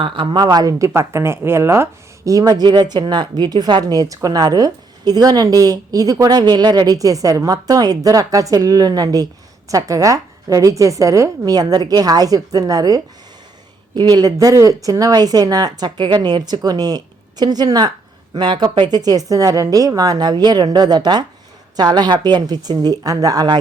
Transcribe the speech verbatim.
అమ్మ వాళ్ళ ఇంటి పక్కనే. వీళ్ళు ఈ మధ్యలో చిన్న బ్యూటీ పార్లర్ నేర్చుకున్నారు. ఇదిగోనండి, ఇది కూడా వీళ్ళ రెడీ చేశారు. మొత్తం ఇద్దరు అక్క చెల్లెళ్ళునండి చక్కగా రెడీ చేశారు. మీ అందరికీ హాయ్ చెప్తున్నారు. వీళ్ళిద్దరూ చిన్న వయసు అయినా చక్కగా నేర్చుకొని చిన్న చిన్న మేకప్ అయితే చేస్తున్నారండి. మా నవ్య రెండోదట. చాలా హ్యాపీ అనిపించింది అంద అలా